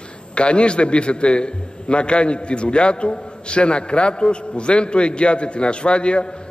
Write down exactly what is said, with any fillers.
Κανείς δεν πείθεται να κάνει τη δουλειά του σε ένα κράτος που δεν του εγγυάται την ασφάλεια